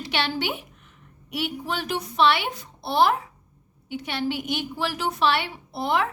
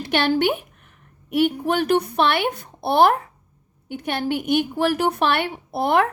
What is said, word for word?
it can be equal to five or it can be equal to five or